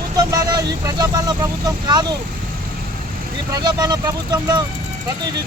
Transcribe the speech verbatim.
ప్రభుత్వం లాగా ఈ ప్రజాపాలన ప్రభుత్వం కాదు. ఈ ప్రజాపాలన ప్రభుత్వంలో ప్రతి